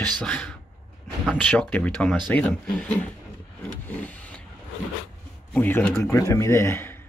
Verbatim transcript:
Just like, I'm shocked every time I see them. Oh, you got a good grip of me there.